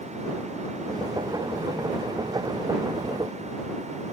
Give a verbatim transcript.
(no speech)